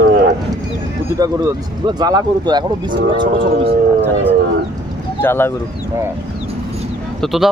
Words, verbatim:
প্রতিটা গরু জ্বালা গরু তো এখনো বিচি ছোট ছোট বিচি জ্বালা গরু। হ্যাঁ তো তোদা